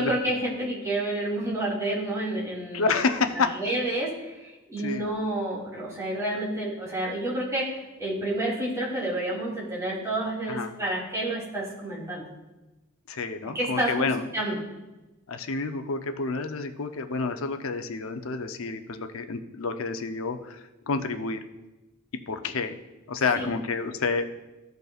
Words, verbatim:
Yo creo que hay gente que quiere ver el mundo arder, ¿no? En, en las redes y sí. no, o sea, realmente, o sea, yo creo que el primer filtro que deberíamos de tener todos es Ajá. ¿para qué lo estás comentando? Sí, ¿no? ¿Qué Como estás que bueno, buscando? así mismo, como que por una vez así como que, bueno, eso es lo que decidió entonces decir y pues lo que, lo que decidió contribuir y por qué. O sea, como Sí. que usted